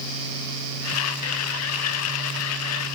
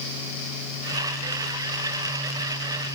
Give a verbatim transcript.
(no speech)